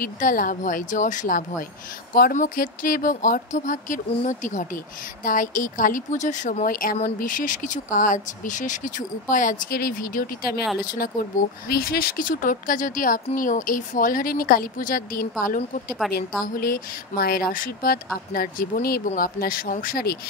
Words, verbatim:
বিদ্যা লাভ হয়, যশ লাভ হয়, কর্মক্ষেত্রে এবং অর্থভাগ্যের উন্নতি ঘটে। তাই এই কালী পুজোর সময় এমন বিশেষ কিছু কাজ, বিশেষ কিছু উপায় আজকের এই ভিডিওটিতে আমি আলোচনা করব। বিশেষ কিছু টোটকা যদি আপনিও এই ফলহারিণী কালী পূজার দিন পালন করতে পারেন, তাহলে মায়ের আশীর্বাদ আপনার জীবনে এবং আপনার সংসারে